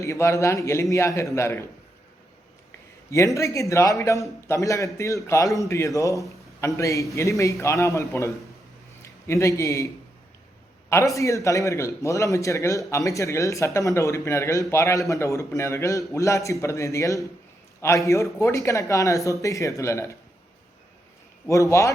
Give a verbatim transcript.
இவ்வாறு தான் எளிமையாக இருந்தார்கள். என்றைக்கு திராவிடம் தமிழகத்தில் காலூன்றியதோ அன்றை எளிமை காணாமல் போனது. இன்றைக்கு அரசியல் தலைவர்கள், முதலமைச்சர்கள், அமைச்சர்கள், சட்டமன்ற உறுப்பினர்கள், பாராளுமன்ற உறுப்பினர்கள், உள்ளாட்சி பிரதிநிதிகள் ஆகியோர் கோடிக்கணக்கான சொத்தை சேர்த்துள்ளனர். ஒரு வார்டு